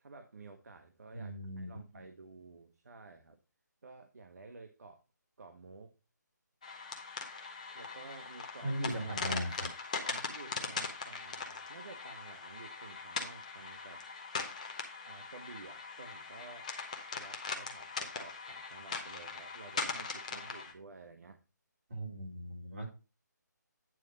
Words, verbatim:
ถ้าแบบมีโอกาสก็ออืยากให้ลองไปมดูใช่ครับก็อย่างแรกเลยเกาะเกาะมุกแล้วก็มีเกาะมันอยู่จังหวัดอะไรอะครับมันอยู่จังหวัดตรังครับน่าจะตรังแหละมันอยู่ตรงกลางระหว่างตรังกับอ่ากระบี่อ่ะแต่ผมก็พยายามจะหาไปต่อสามจังหวัดไปเลยเพราะเราจะได้ไม่ผิดไม่ถูกด้วยอะไรเงี้ยอ๋อ